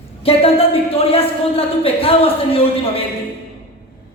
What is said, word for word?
¿Qué tantas victorias contra tu pecado has tenido últimamente?